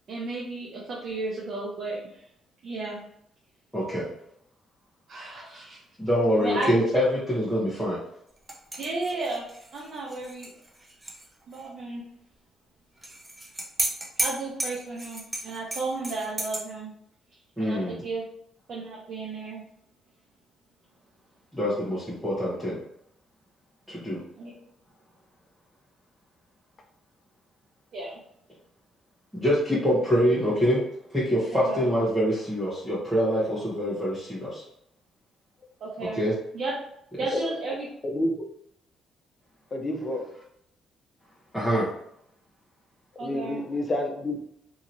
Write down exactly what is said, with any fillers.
and maybe a couple years ago, but yeah. Okay. Don't worry, well, okay? I, everything is gonna be fine. Yeah, I'm not worried about him. I do pray for him, and I told him that I love him, and mm. I forgive for not being there. That's the most important thing to do. Yeah. Just keep on praying, okay? Take your fasting life very serious. Your prayer life also very, very serious. Okay. Okay? Yep. Yes. That's just every... Uh-huh. Okay.